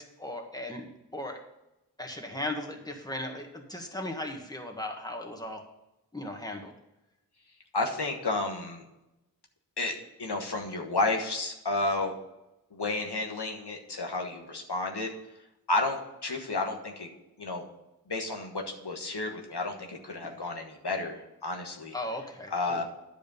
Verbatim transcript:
or and or I should have handled it differently? Just tell me how you feel about how it was all, you know, handled. I think um it you know from your wife's uh way in handling it to how you responded, I don't truthfully I don't think it you know based on what was shared with me, I don't think it couldn't have gone any better, honestly. Oh, okay, uh cool.